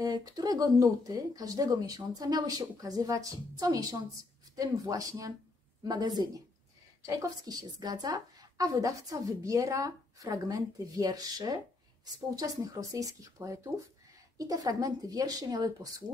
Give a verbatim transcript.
którego nuty każdego miesiąca miały się ukazywać co miesiąc w tym właśnie magazynie. Czajkowski się zgadza, a wydawca wybiera fragmenty wierszy współczesnych rosyjskich poetów i te fragmenty wierszy miały posłużyć